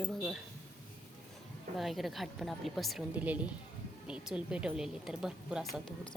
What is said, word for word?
बघा बघा इकडे खाट पण आपली पसरून दिलेली आणि चूल पेटवलेली, तर भरपूर असा धूर